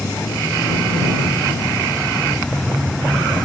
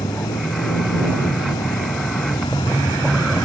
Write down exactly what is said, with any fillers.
(no speech)